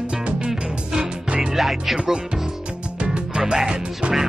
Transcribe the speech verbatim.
They light your roots, rub hands around.